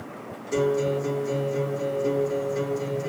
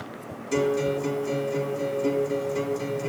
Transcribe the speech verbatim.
(no speech)